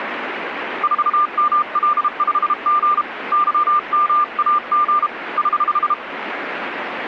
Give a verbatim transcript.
(no speech)